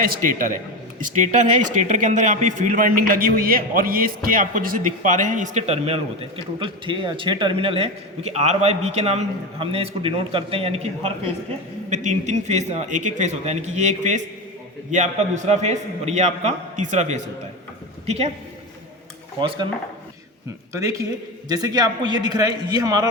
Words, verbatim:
Stator है, stator है, stator के अंदर यहाँ पे फील्ड वाइंडिंग लगी हुई है और ये इसके आपको जैसे दिख पा रहे हैं इसके टर्मिनल होते हैं। इसके टोटल छः छः टर्मिनल है, क्योंकि आर वाई बी के नाम हमने इसको डिनोट करते हैं, यानी कि हर फेस के पे तीन तीन फेस एक एक फेस होता है, यानी कि ये एक फेस, ये आपका दूसरा फेस और ये आपका तीसरा फेस होता है। ठीक है, पॉज करना। तो देखिए जैसे कि आपको ये दिख रहा है, ये हमारा